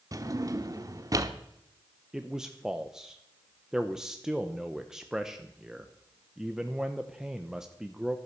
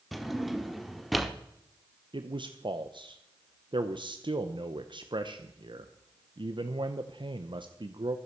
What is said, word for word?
It was false. There was still no expression here, even when the pain must be